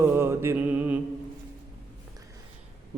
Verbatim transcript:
দিন